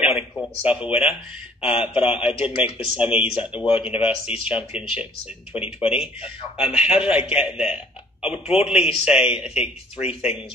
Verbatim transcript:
I wouldn't call myself a winner, uh, but I, I did make the semis at the World Universities Championships in twenty twenty. Um, how did I get there? I would broadly say, I think, three things